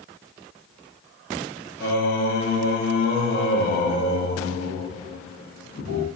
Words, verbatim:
(no speech)